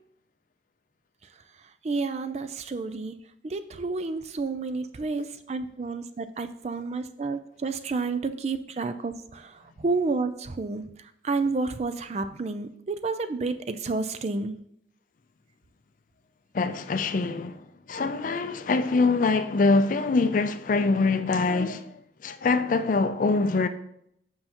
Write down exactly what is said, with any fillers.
Yeah, the story. They threw in so many twists and turns that I found myself just trying to keep track of who was who and what was happening. It was a bit exhausting. That's a shame. Sometimes I feel like the filmmakers prioritize spectacle over